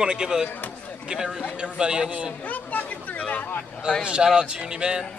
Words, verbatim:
I want to give a give every, everybody a little, a little shout out to your new band.